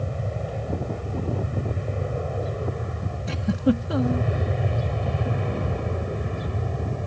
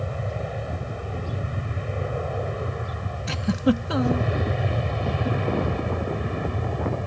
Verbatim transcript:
(no speech)